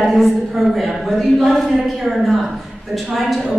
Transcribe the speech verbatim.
That is the program, whether you like Medicare or not, but trying to